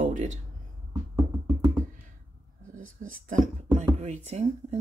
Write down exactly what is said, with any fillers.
folded. I'm just going to stamp my greeting.